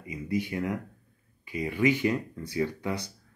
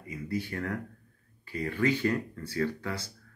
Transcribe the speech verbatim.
indígena que rige en ciertas